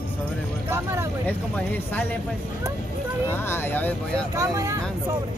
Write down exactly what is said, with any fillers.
Sobre, güey. Cámara, güey. Es como ahí, sale, pues. Ah, ya ves, voy a, voy adivinando. Sobre.